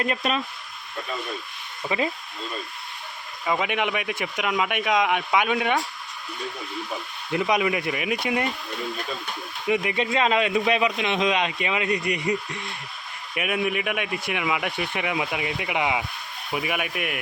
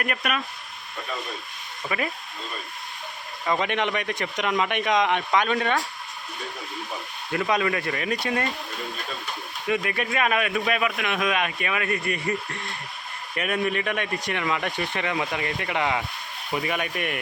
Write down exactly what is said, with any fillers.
ఏం చెప్తున్నావు? ఒకటి ఒకటి నలభై అయితే చెప్తారు అనమాట. ఇంకా పాలు విండిరా? దున్నపాలు విండొచ్చారు. ఎన్ని ఇచ్చింది? నువ్వు దగ్గరికి ఎందుకు భయపడుతున్నావు? కెమెరా తీసి ఏడెనిమిది లీటర్లు అయితే ఇచ్చింది అనమాట. చూసినారు కదా మొత్తానికి అయితే ఇక్కడ పొద్దుగాలైతే